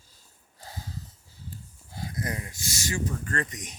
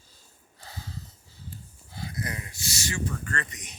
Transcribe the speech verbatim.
And it's super grippy.